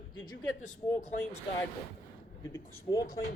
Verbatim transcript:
Did you get the small claims guidebook? Did the small claims